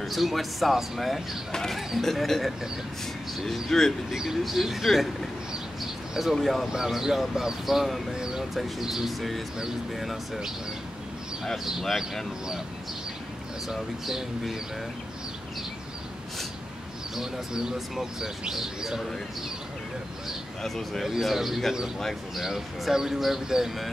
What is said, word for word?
Too much sauce, man. Shit's dripping, nigga. This shit's dripping. That's what we all about, man. We all about fun, man. We don't take shit too serious, man. We just being ourselves, man. I have the black and the white. That's all we can be, man. No one else with a little smoke session. That's all right. That's what I'm saying. We, we got the blacks on the outside. That's how we do every day, man.